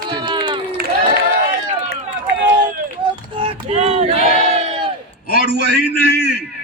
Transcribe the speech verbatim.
और वही नहीं